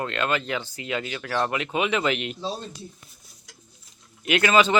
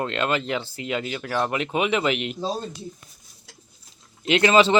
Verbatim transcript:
ਹੋ ਗਿਆ ਵਾ ਜਰਸੀ ਆ ਗਈ ਜੇ ਪੰਜਾਬ ਵਾਲੀ। ਖੋਲ ਦਿਓ ਬਾਈ ਜੀ। ਲਓ ਵੀਰ ਜੀ। ਇਹ ਕਿੰਨਾ ਸੂਆ